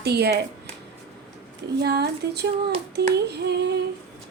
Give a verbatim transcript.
आती है, याद जो आती है